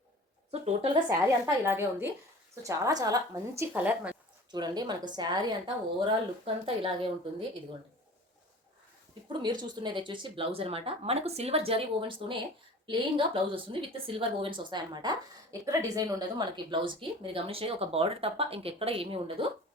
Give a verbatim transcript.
So టోటల్గా శారీ అంతా ఇలాగే ఉంది. సో చాలా చాలా మంచి కలర్. చూడండి మనకు శారీ అంతా ఓవరాల్ లుక్ అంతా ఇలాగే ఉంటుంది. ఇదిగోండి ఇప్పుడు మీరు చూస్తున్నది వచ్చేసి బ్లౌజ్ అనమాట. మనకు సిల్వర్ జరీ ఓవెన్స్తోనే ప్లెయిన్గా బ్లౌజ్ వస్తుంది, విత్ సిల్వర్ ఓవెన్స్ వస్తాయన్నమాట. ఎక్కడ డిజైన్ ఉండదు మనకి బ్లౌజ్కి, మీరు గమనించే ఒక బార్డర్ తప్ప ఇంకెక్కడ ఏమీ ఉండదు.